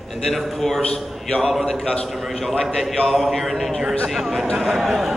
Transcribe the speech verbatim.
And then, of course, y'all are the customers. Y'all like that y'all here in New Jersey? But, uh,